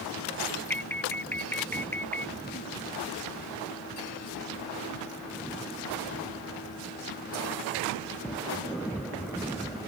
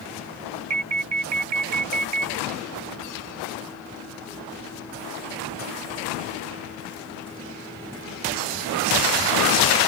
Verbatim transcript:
(no speech)